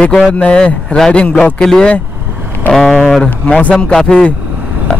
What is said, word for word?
एक और नए राइडिंग ब्लॉग के लिए। और मौसम काफ़ी